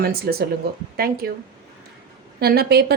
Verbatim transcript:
கமெண்ட்ஸில் சொல்லுங்க. தேங்க்யூ. நல்லா பேப்பர்